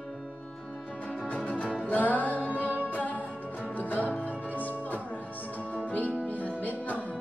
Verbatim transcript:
Learn your path, look up at this forest, meet me at midnight.